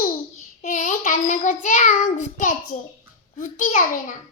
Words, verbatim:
কান্না করছে, আমার ঘুরতে যাচ্ছে, ঘুরতে যাবে না।